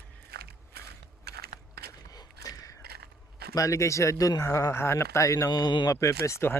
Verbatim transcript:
Bali guys, dun ha, hanap tayo ng mapepestuhan